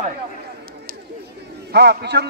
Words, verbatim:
হ্যাঁ পিছন